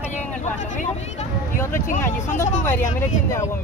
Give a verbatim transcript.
Que lleguen el barrio, mira. Y otro chin allí. Son dos tuberías, mire el chin de agua.